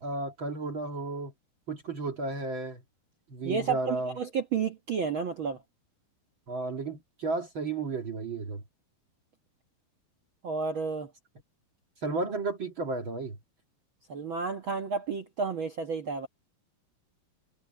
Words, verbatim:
आ, कल हो ना हो, कुछ कुछ होता है, ये वीर सब तो जारा। मतलब उसके पीक की है ना मतलब। हाँ लेकिन क्या सही मूवी थी भाई ये सब। और सलमान खान का पीक कब आया था भाई? सलमान खान का पीक तो हमेशा से ही था।